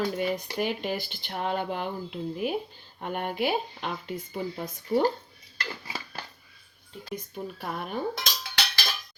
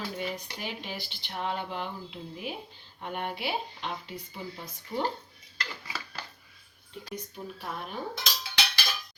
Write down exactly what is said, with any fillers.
వేస్తే టేస్ట్ చాలా బాగుంటుంది. అలాగే హాఫ్ టీ స్పూన్ పసుపు, టీ స్పూన్ కారం,